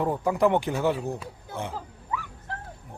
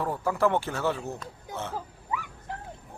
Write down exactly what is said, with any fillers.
땅 따먹긴 해가지고 아.